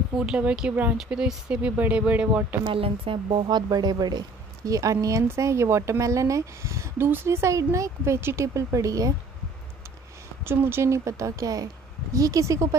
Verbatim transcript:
Food lover की branch पे तो इससे भी बड़े बड़े वाटरमेलन्स हैं, बहुत बड़े बड़े। ये अनियंस हैं, ये वाटरमेलन है। दूसरी साइड ना एक वेजिटेबल पड़ी है जो मुझे नहीं पता क्या है, ये किसी को